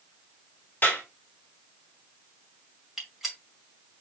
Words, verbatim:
(no speech)